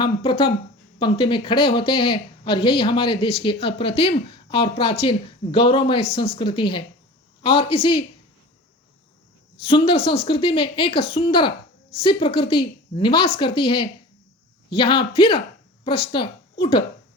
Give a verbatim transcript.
हम प्रथम पंक्ति में खड़े होते हैं और यही हमारे देश की अप्रतिम और प्राचीन गौरवमय संस्कृति है। और इसी सुंदर संस्कृति में एक सुंदर सी प्रकृति निवास करती है। यहाँ फिर प्रश्न उठ